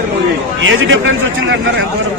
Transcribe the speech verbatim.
Age difference వచ్చింది అంటున్నారు ఎంతవరకు?